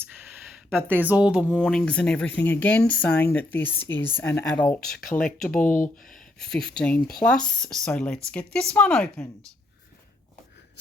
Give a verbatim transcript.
But there's all the warnings and everything again saying that this is an adult collectible fifteen plus. So let's get this one opened.